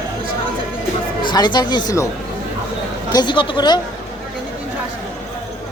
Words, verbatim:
সাড়ে চার কেজি ছিল। কেজি কত করে?